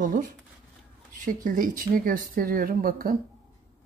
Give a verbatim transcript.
olur. Şu şekilde içini gösteriyorum. Bakın.